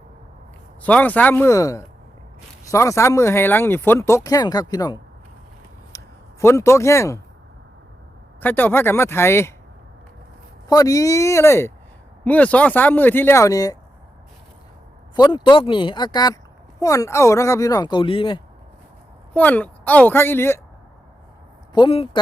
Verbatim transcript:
สองสามมือสองสามมือให้หลังนี่ฝนตกแห้งครับพี่น้องฝนตกแห้งข้าเจ้าพากันมาไถพอดีเลยมือสองสามมือที่แล้วนี่ฝนตกนี่อากาศห้อนเอานะครับพี่น้องเกาหลีไหมห้อนเอาคักอีหลีผม